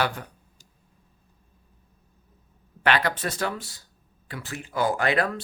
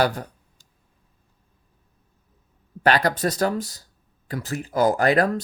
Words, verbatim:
have backup systems, complete all items,